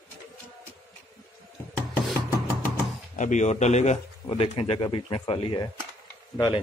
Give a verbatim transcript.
अभी और डालेगा, वो देखें जगह बीच में खाली है, डालें।